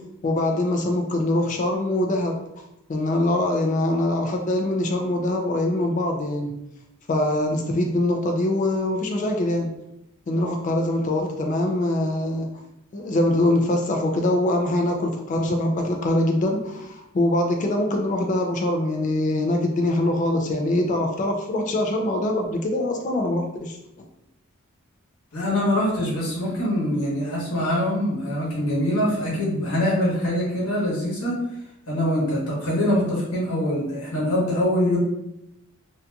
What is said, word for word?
وبعدين مثلا ممكن نروح شرم ودهب، لأن أنا يعني أنا على حد علمي إن شرم ودهب قريبين من بعض يعني، فنستفيد من النقطة دي ومفيش مشاكل يعني. نروح القاهرة زي ما أنت قلت تمام، آه، زي ما أنت تقول نتفسح وكده، وأهم حاجة ناكل في القاهرة عشان بحب أكل القاهرة جدا. وبعد كده ممكن نروح دهب وشرم، يعني هناك الدنيا حلوة خالص يعني. إيه، تعرف تعرف رحت شرم أو دهب قبل كده أصلا ولا ما رحتش؟ لا انا ما رحتش، بس ممكن يعني اسمع عنهم اماكن جميله، فاكيد هنعمل حاجه كده لذيذه انا وانت. طب خلينا متفقين، اول احنا نقضي اول يوم